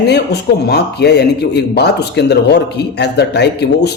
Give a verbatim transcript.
मैंने उसको मार्क किया, यानी कि एक बात उसके अंदर गौर की एज द टाइप कि वो उस